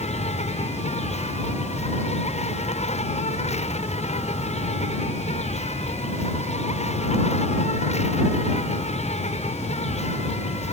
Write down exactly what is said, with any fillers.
(no speech)